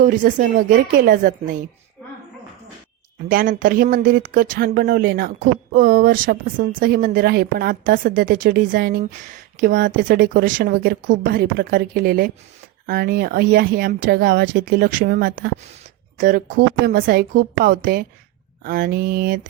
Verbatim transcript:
गौरीचा सण वगैरे केला जात नाही. त्यानंतर हे मंदिर इतकं छान बनवले ना, खूप वर्षापासूनचं हे मंदिर आहे, पण आत्ता सध्या त्याचे डिझायनिंग किंवा त्याचं डेकोरेशन वगैरे खूप भारी प्रकारे केलेलं आहे. आणि ही आहे आमच्या गावाच्या इथली लक्ष्मी माता, तर खूप फेमस आहे, खूप पावते. आणि